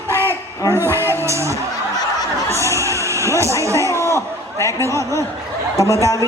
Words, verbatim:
แตกแตกแตกแตกหนึ่งกรรมการ